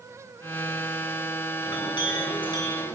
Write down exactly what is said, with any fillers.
(no speech)